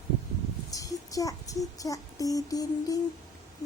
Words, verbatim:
Cicak-cicak di dinding